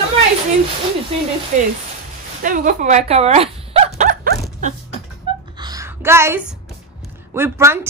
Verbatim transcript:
camera is in, in between this face. Let me go for my camera. Guys, we pranked